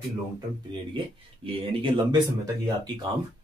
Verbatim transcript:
long term period ये लिए, यानी कि लंबे समय तक ये आपकी काम